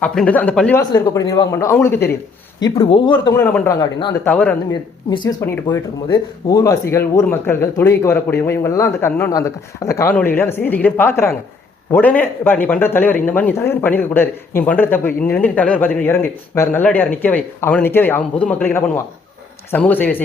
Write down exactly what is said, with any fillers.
அப்படின்றது அந்த பள்ளிவாசல் இருக்கக்கூடிய நிர்வாகம் பண்ணுறோம் அவங்களுக்கு தெரியும். இப்படி ஒவ்வொருத்தவங்களும் என்ன பண்ணுறாங்க அப்படின்னா அந்த தவறை வந்து மிஸ்யூஸ் பண்ணிட்டு போயிட்டு இருக்கும்போது ஊர்வாசிகள், ஊர் மக்கள்கள், தொழுகைக்கு வரக்கூடியவங்க இவங்கெல்லாம் அந்த கண்ணன் அந்த அந்த காணொலிகளையும் அந்த செய்திகளையும் பார்க்குறாங்க. உடனே இப்போ நீ பண்ணுற தலைவர் இந்த மாதிரி நீ தலைவர் பண்ணியிருக்கக்கூடாது, நீ பண்ணுற தப்பு, இன்னும் வந்து நீ தலைவர் பார்த்தீங்கன்னா இறங்கு, வேறு நல்லடியார் நிற்கவை, அவனை நிற்கவை, அவன் பொதுமக்களுக்கு என்ன பண்ணுவான், சமூக சேவை